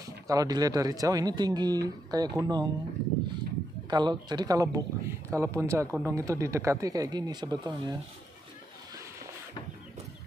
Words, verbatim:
Kalau dilihat dari jauh ini tinggi kayak gunung. Kalau jadi kalau bu, kalau puncak gunung itu didekati kayak gini sebetulnya.